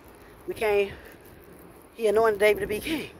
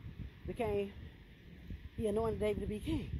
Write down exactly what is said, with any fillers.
We can't, he anointed David to be king.